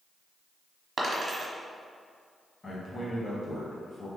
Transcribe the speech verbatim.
I pointed upward for